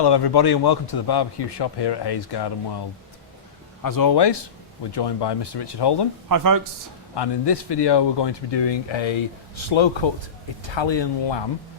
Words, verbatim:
Hello everybody and welcome to the barbecue shop here at Hayes Garden World. As always, we're joined by Mister Richard Holden. Hi folks. And in this video we're going to be doing a slow cooked Italian lamb